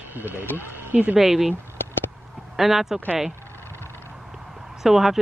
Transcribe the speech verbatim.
He's a baby? He's a baby. And that's okay. So we'll have to